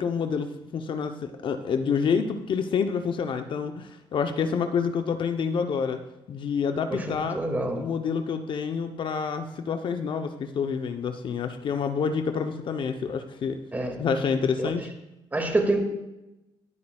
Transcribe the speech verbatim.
que um modelo funciona de um jeito, porque ele sempre vai funcionar. Então, eu acho que essa é uma coisa que eu estou aprendendo agora, de adaptar legal, né? o modelo que eu tenho para situações novas que estou vivendo. Assim, acho que é uma boa dica para você também. Acho que você é, acha interessante. Eu acho, acho que eu tenho